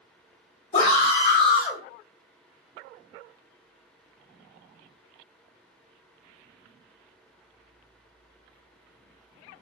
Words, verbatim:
(no speech)